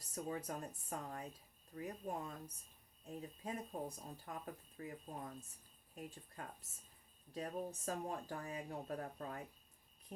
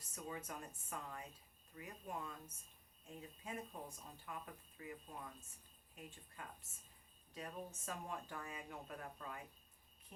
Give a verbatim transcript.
Swords on its side, Three of Wands, Eight of Pentacles on top of the Three of Wands, Page of Cups, Devil somewhat diagonal but upright,